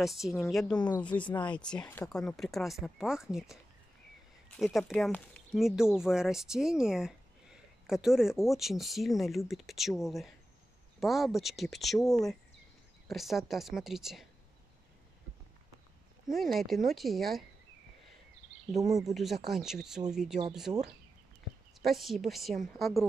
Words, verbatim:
растением. Я думаю, вы знаете, как оно прекрасно пахнет. Это прям медовое растение, которое очень сильно любит пчелы. Бабочки, пчелы. Красота, смотрите. Ну и на этой ноте я думаю, буду заканчивать свой видеообзор. Спасибо всем огромное.